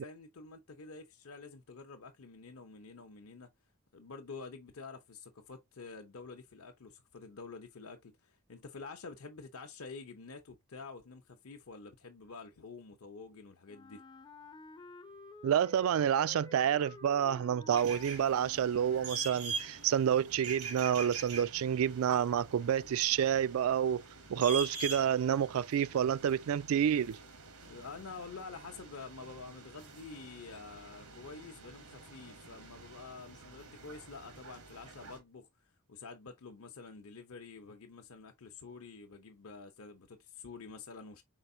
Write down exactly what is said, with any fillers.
فاهمني؟ طول ما انت كده ايه في الشارع لازم تجرب اكل من هنا ومن هنا ومن هنا. برضو اديك بتعرف الثقافات الدولة دي في الاكل وثقافات الدولة دي في الاكل. انت في العشاء بتحب تتعشى ايه؟ جبنات وبتاع وتنام خفيف، ولا بتحب بقى لحوم وطواجن والحاجات دي؟ لا طبعا العشاء انت عارف بقى، احنا متعودين بقى العشاء اللي هو مثلا سندوتش جبنة ولا سندوتشين جبنة مع كوباية الشاي بقى و- وخلاص كده نناموا خفيف، ولا انت بتنام تقيل؟ انا والله على حسب ما ببقى متغدي آه، كويس بنام خفيف، اما ببقى مش متغدي كويس لا طبعا في العشاء بطبخ. وساعات بطلب مثلا ديليفري وبجيب مثلا اكل سوري، بجيب آه، بطاطس سوري مثلا